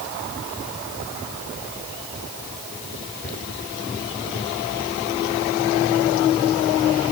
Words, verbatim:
(no speech)